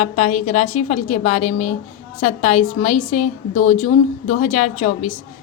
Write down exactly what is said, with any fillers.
साप्ताहिक राशिफल के बारे में सत्ताईस मई से दो जून दो हज़ार चौबीस।